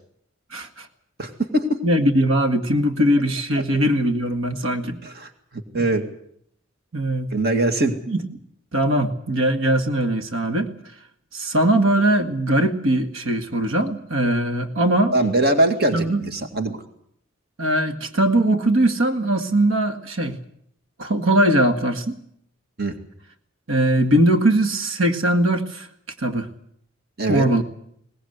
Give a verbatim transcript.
Ne bileyim abi, Timbuktu diye bir şey, şehir mi biliyorum ben sanki. Evet. Evet. Gönder gelsin. Tamam, gel gelsin öyleyse abi. Sana böyle garip bir şey soracağım. Ee, ama Tamam, beraberlik gelecek kitabı, bilirsen. Hadi bakalım. e, kitabı okuduysan aslında şey, ko- kolay cevaplarsın. Hı. Ee, bin dokuz yüz seksen dört kitabı Evet. Orwell.